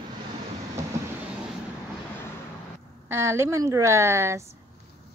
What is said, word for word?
à, lemongrass